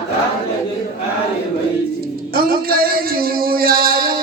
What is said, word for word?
an kai juya